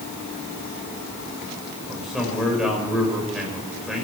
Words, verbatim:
somewhere down the river came a faint